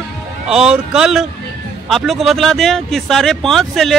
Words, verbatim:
और कल आप लोग को बतला दें कि साढ़े पाँच से ले